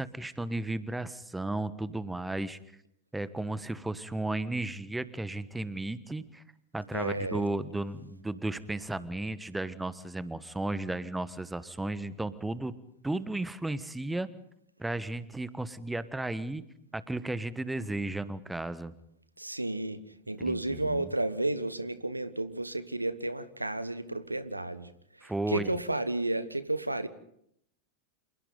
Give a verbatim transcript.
a questão de vibração, tudo mais, é como se fosse uma energia que a gente emite através do, do, do- dos pensamentos, das nossas emoções, das nossas ações. Então, tudo, tudo influencia para a gente conseguir atrair aquilo que a gente deseja, no caso. Sim, inclusive uma Entendi. outra vez você me comentou que você queria ter uma casa de propriedade. O que Foi. que eu faria? O que que eu faria?